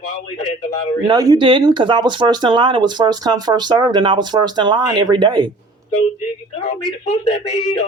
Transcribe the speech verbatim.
always had the lottery. No, you didn't, because I was first in line. It was first come, first served, and I was first in line every day. So did you call me to post that video?